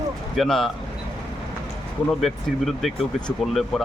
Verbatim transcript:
যে না কোনো ব্যক্তির বিরুদ্ধে কেউ কিছু করলে পরে